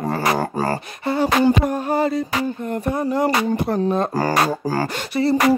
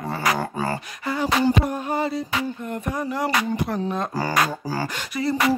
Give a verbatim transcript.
I